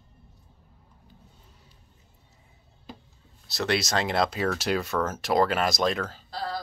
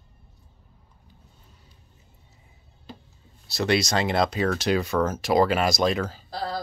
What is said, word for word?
So these hanging up here too for to organize later? Uh,